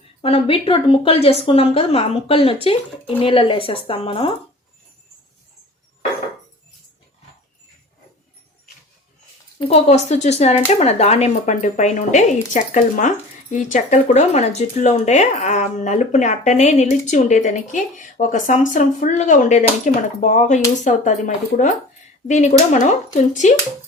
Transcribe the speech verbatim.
మనం బీట్రూట్ ముక్కలు చేసుకున్నాం కదా, మా ముక్కల్ని వచ్చి ఈ నీళ్ళల్లో వేసేస్తాం మనం. ఇంకొక వస్తువు చూసినారంటే మన దానిమ్మ పండు పైన ఉండే ఈ చెక్కలు మా ఈ చెక్కలు కూడా మన జుట్టులో ఉండే ఆ నలుపుని అట్టనే నిలిచి ఉండేదానికి, ఒక సంవత్సరం ఫుల్గా ఉండేదానికి మనకు బాగా యూస్ అవుతుంది మా. ఇది కూడా దీన్ని కూడా మనం తుంచి